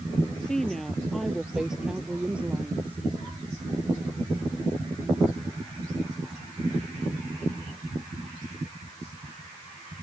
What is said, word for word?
See now, I will face Count William's line.